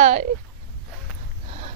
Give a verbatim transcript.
Bye.